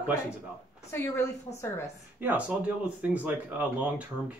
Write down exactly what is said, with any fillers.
okay. questions about. So you're really full service. Yeah, so I'll deal with things like uh, long-term